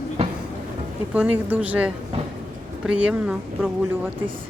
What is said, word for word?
І по них дуже приємно прогулюватись.